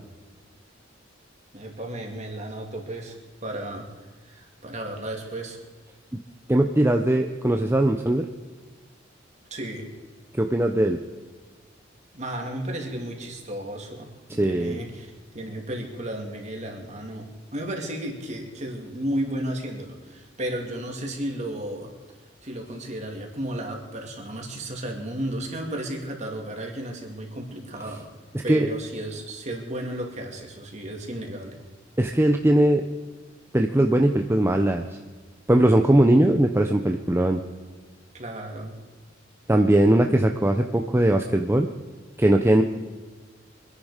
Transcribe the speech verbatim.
Epa, me, me la anoto pues para, para verla después. ¿Qué me dirás de... ¿Conoces a Adam Sandler? Sí. ¿Qué opinas de él? Mano, me parece que es muy chistoso. Sí. Tiene, tiene películas melas, mano. Me parece que, que, que es muy bueno haciéndolo. Pero yo no sé si lo, si lo consideraría como la persona más chistosa del mundo. Es que me parece que catalogar a alguien así es muy complicado. Es pero que, si, es, si es bueno en lo que hace, eso sí, es innegable. Es que él tiene películas buenas y películas malas. Por ejemplo, Son como niños, me parece un peliculón. Claro. También una que sacó hace poco de básquetbol, que no tiene